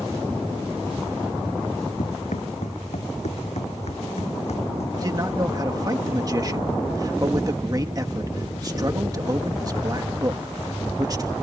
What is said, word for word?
He did not know how to fight the magician, but with a great effort struggled to open his black book, which told